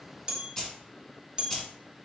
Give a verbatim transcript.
(no speech)